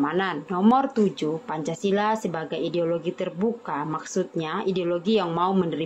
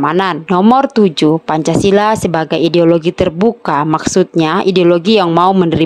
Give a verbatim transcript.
Mana nomor tujuh, Pancasila sebagai ideologi terbuka, maksudnya ideologi yang mau menerima